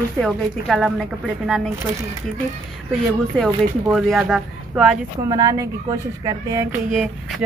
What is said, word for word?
गुस्से हो गई थी। कल हमने कपड़े पहनाने की कोशिश की थी तो ये गुस्से हो गई थी बहुत ज़्यादा। तो आज इसको मनाने की कोशिश करते हैं कि ये